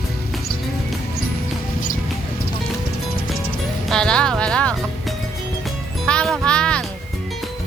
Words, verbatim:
ไปแล้วไปแล้วข้ามสะพาน